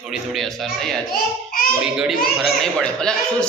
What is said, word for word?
થોડી થોડી અસર થઈ આજે થોડી ઘડી ફરક નહીં પડે. એટલે શું